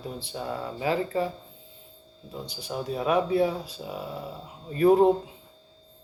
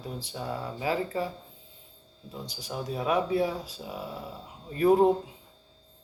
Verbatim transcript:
doon sa Amerika, doon sa Saudi Arabia, sa Europe,